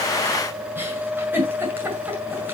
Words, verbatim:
(no speech)